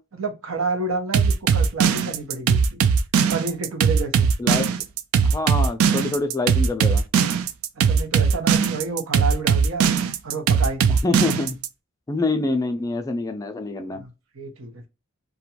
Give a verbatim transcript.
मतलब खड़ा आलू डालना है, जिसको स्लाइसिंग करनी पड़ेगी उसकी, पनीर के टुकड़े जैसे स्लाइस। हाँ हाँ थोड़ी थोड़ी स्लाइसिंग कर देगा। अच्छा नहीं तो ऐसा ना भाई वो खड़ा आलू डाल दिया और वो पकाई। नहीं नहीं नहीं नहीं ऐसा नहीं करना, ऐसा नहीं करना। ये ठीक है।